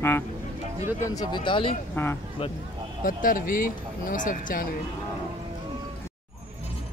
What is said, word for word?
हाँ जीरो तीन सौ बैतालीस हाँ बहत्तर बीस नौ सौ पचानवे।